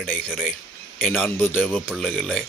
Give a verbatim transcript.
அடைகிறேன். என் அன்பு தேவ பிள்ளைகளே,